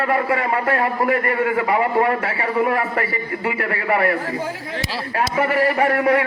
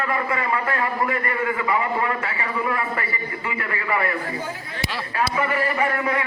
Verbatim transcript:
করে মাথায় হাত বুলিয়ে দিয়ে বেরিয়েছে, বাবা তোমার দেখার জন্য রাস্তায় সে দুইটা থেকে দাঁড়াই আছে। আপনাদের এই বাড়ির